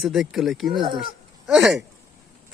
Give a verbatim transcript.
দেখ কি মাছ ধরছে